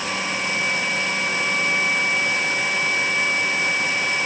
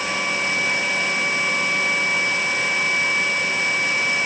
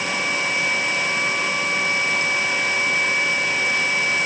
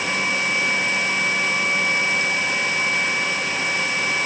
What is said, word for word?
(no speech)